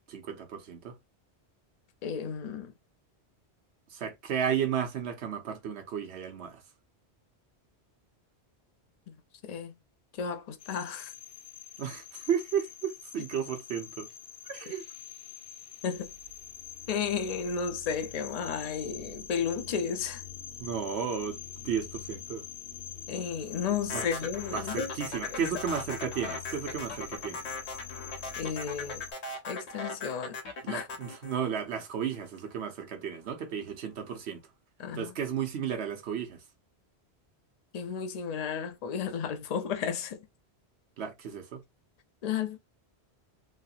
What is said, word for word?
cincuenta por ciento. Em, O sea, ¿qué hay más en la cama aparte de una cobija y almohadas? no sé, yo acostada. cinco por ciento. Eh, no sé qué más hay. Peluches. No, diez por ciento. Eh, no sé. Más cerquísima. ¿Qué es lo que más cerca tienes? ¿Qué es lo que más cerca tienes? Eh, extensión. La- no, la- las cobijas es lo que más cerca tienes, ¿no? Que te dije ochenta por ciento. Entonces, Ajá. que es muy similar a las cobijas. Es muy similar a las cobijas, las alfombras. La, ¿qué es eso? Las, al-